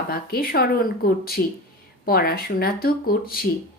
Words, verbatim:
বাবাকে স্মরণ করছি, পড়াশোনা তো করছি,